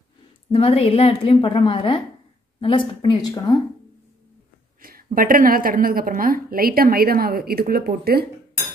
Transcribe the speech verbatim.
இந்த மாதிரி எல்லா இடத்துலையும் படுற மாதிரி நல்லா ஸ்ப்ரெட் பண்ணி வச்சுக்கணும். பட்டர் நல்லா தடனதுக்கப்புறமா லைட்டாக மைதா மாவு இதுக்குள்ளே போட்டு